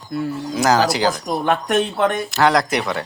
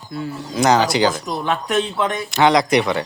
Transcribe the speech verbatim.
না ঠিক আছে, লাগতেই পারে। হ্যাঁ লাগতেই পারে।